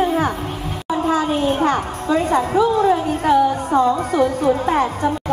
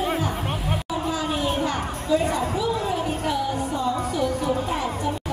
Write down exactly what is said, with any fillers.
ค่ะธานีค่ะบริษัทรุ่งเรืองอินเตอร์สองศูนย์ศูนย์แปดจำ